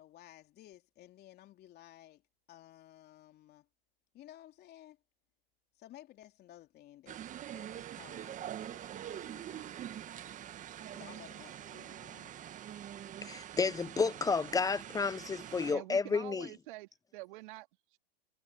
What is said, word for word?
why is this? And then I'm be like, um, you know what I'm saying? So maybe that's another thing. That There's a book called God's Promises for Your and we Every can always Need. Say that we're not